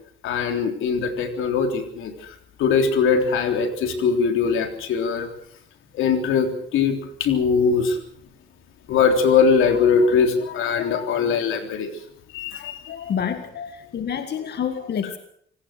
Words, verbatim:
and in the technology. I mean, today students have access to video lecture, interactive cues, virtual laboratories, and online libraries. But imagine how flexible